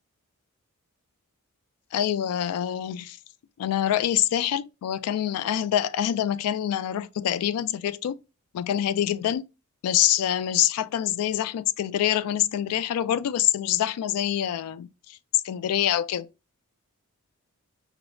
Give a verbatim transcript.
أيوه، آآ أنا رأيي الساحل هو كان أهدى أهدى مكان أنا رُحته تقريبًا سافرته، مكان هادي جدًا، مش مش حتى مش زي زحمة إسكندرية رغم إن إسكندرية حلوة برضه، بس مش زحمة زي إسكندرية أو كده.